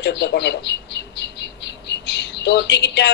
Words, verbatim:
চোদ্দ পনেরো তো টিকিটটা